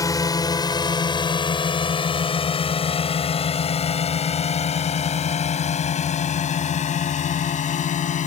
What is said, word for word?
(no speech)